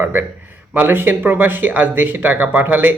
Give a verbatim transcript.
পারবেন। মালয়েশিয়ান প্রবাসী আজ দেশে টাকা পাঠালে